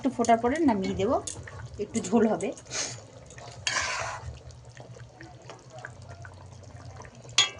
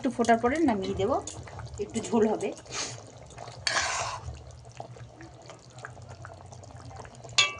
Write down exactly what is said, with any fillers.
একটু ফোটার পরে নামিয়ে দেবো, একটু ঝোল হবে।